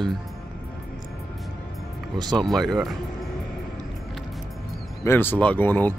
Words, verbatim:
or something like that. Man, there's a lot going on.